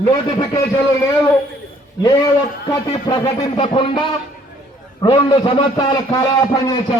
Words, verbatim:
నోటిఫికేషన్లు లేవు, ఏ ఒక్కటి ప్రకటించకుండా రెండు సంవత్సరాల కాలయాపన చేశారు.